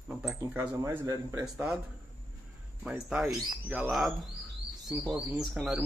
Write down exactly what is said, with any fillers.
Não tá aqui em casa mais, ele era emprestado. Mas tá aí, galado, cinco ovinhos, canário